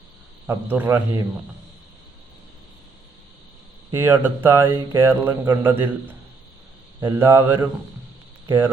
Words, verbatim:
അബ്ദുറഹീം. ഈ അടുത്തായി കേരളം കണ്ടതിൽ എല്ലാവരും